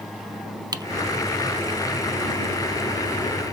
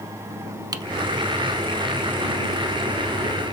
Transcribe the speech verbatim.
(no speech)